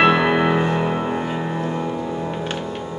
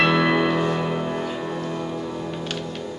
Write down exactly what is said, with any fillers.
(no speech)